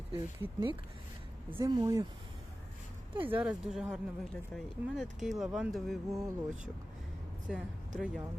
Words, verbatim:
квітник зимою. Та й зараз дуже гарно виглядає. І в мене такий лавандовий вуголочок. Це троянда.